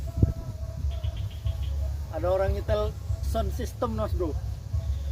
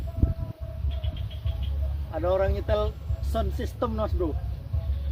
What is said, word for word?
Ada orang nyetel sound system, Mas Bro.